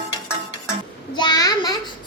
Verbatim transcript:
ஜாமை